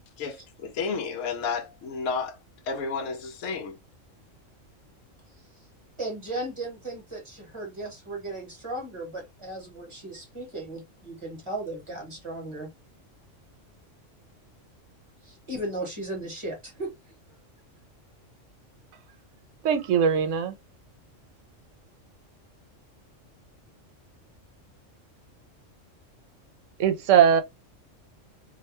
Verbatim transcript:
gift within you, and that not everyone is the same. And Jen didn't think that she, her gifts were getting stronger, but as she's speaking, you can tell they've gotten stronger. Even though she's in the shit. Thank you, Lorena. It's uh,